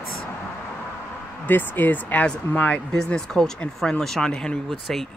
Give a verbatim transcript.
This is, as my business coach and friend LaShonda Henry would say,